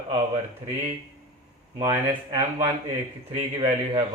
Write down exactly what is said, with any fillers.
over three minus M one ए की three की value है